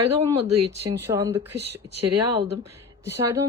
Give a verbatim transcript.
Dışarıda olmadığı için şu anda kış içeriye aldım. Dışarıda